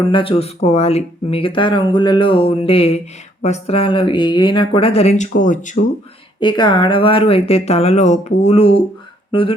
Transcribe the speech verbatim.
కుండా చూసుకోవాలి. మిగతా రంగులలో ఉండే వస్త్రాలు ఏవైనా కూడా ధరించుకోవచ్చు. ఇక ఆడవారు అయితే తలలో పూలు నుదుట